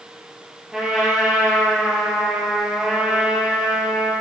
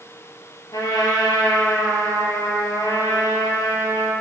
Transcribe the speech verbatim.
(no speech)